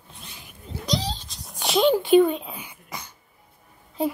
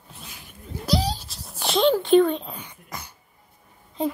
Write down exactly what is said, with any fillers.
You just can't do it.